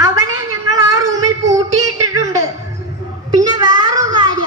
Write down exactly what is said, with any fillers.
അവനെ ഞങ്ങൾ ആ റൂമിൽ പൂട്ടിയിട്ടിട്ടുണ്ട്. പിന്നെ വേറൊരു കാര്യം,